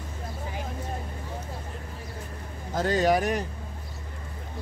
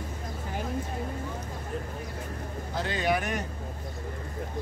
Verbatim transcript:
अरे यार